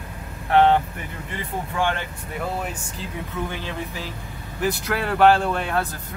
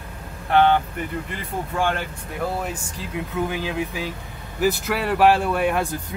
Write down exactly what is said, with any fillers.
Uh, they do beautiful products. They always keep improving everything. This trailer, by the way, has a